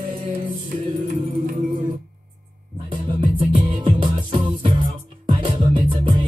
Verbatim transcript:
I never meant to give you mushrooms, girl. I never meant to bring